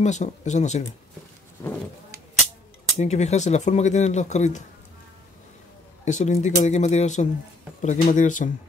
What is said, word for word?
Eso, eso no sirve. Tienen que fijarse la forma que tienen los carritos. Eso le indica de qué material son, para qué material son.